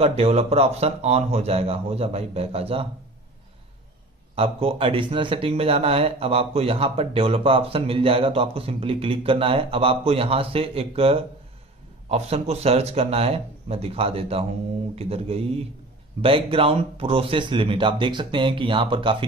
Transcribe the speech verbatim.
का developer option on हो जाएगा। हो जा भाई, बैक आ जा। आपको एडिशनल सेटिंग में जाना है। अब आपको यहाँ पर डेवलपर ऑप्शन मिल जाएगा, तो आपको सिंपली क्लिक करना है। अब आपको यहाँ से एक ऑप्शन को सर्च करना है, मैं दिखा देता हूं किधर गई, बैकग्राउंड प्रोसेस लिमिट। आप देख सकते हैं कि यहाँ पर काफी